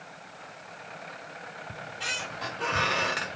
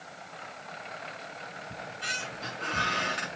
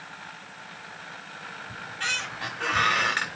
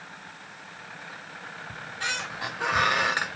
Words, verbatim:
(no speech)